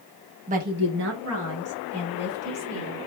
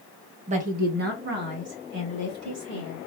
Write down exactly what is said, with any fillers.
But he did not rise and lift his head